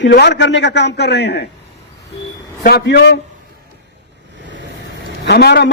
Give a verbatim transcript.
खिलवाड़ करने का काम कर रहे हैं। साथियों, हमारा